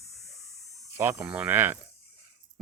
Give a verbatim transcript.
Fuck them on that.